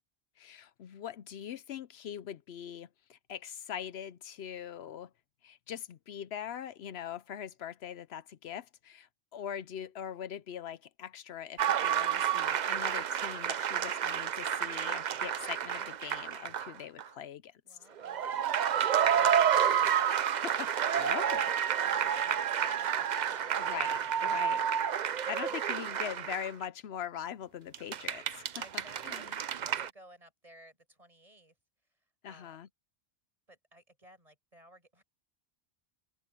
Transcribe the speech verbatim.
What do you think he would be excited to just be there, you know, for his birthday, that that's a gift? Or do or would it be, like, extra if it was, you know, another team that he just wanted to see the excitement of the game of who they would play against? Oh. Right, right. I don't think you can get very much more rival than the Patriots. I know, and they're going up there the twenty-eighth, um, Uh-huh. but I again, like, now we're get